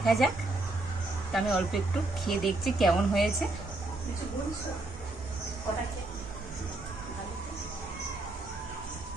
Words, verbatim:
দেখা যাক। তো আমি অল্প একটু খেয়ে দেখছি কেমন হয়েছে।